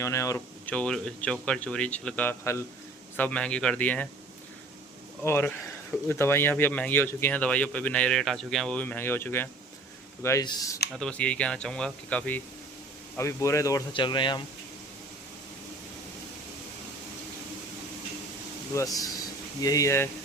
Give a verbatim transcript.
उन्होंने और चोर चोकर चोरी छिलका खल सब महंगे कर दिए हैं। और दवाइयाँ भी अब महंगी हो चुकी हैं, दवाइयों पे भी नए रेट आ चुके हैं, वो भी महंगे हो चुके हैं। तो गाइस मैं तो बस यही कहना चाहूँगा कि काफ़ी अभी बुरे दौर से चल रहे हैं हम। बस यही है।